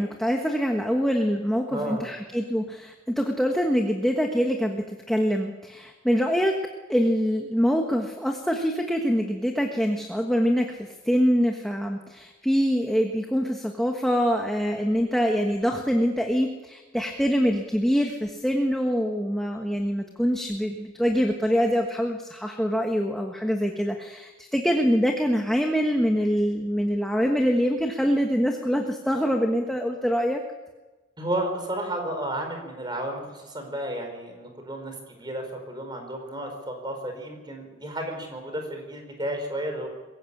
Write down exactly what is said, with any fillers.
أنا كنت عايزة أرجع لأول موقف أنت آه. حكيته، أنت كنت قُلت إن جدتك هي اللي كانت بتتكلم، من رأيك الموقف أثّر فيه فكرة إن جدتك يعني عشان أكبر منك في السن، ففي آآ بيكون في الثقافة آآ إن أنت يعني ضغط إن أنت إيه، تحترم الكبير في السن وما يعني ما تكونش ب بتواجه بالطريقة دي أو بتحاول تصحح له رأيه أو حاجة زي كده، تفتكر إن ده كان عامل من ال من العوامل اللي يمكن خلّت الناس كلّها تستغرب إن أنت قُلت رأيك؟ هو بصراحة ده آه، عامل من العوامل خصوصًا بقى يعني إن كلّهم ناس كبيرة، فكلّهم عندهم نوع الثقافة دي، يمكن دي حاجة مش موجودة في الجيل بتاعي شوية اللي